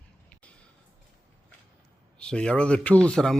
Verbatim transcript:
So here are the tools that I'm